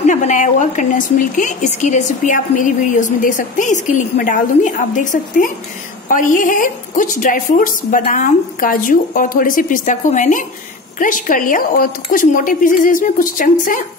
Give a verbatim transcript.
अपना बनाया हुआ कंडेंस मिल्क है, इसकी रेसिपी आप मेरी वीडियोस में देख सकते हैं, इसकी लिंक मैं डाल दूंगी, आप देख सकते हैं। और ये है कुछ ड्राई फ्रूट्स, बादाम, काजू और थोड़े से पिस्ता को मैंने क्रश कर लिया और कुछ मोटे पीसेस इसमें, कुछ चंक्स हैं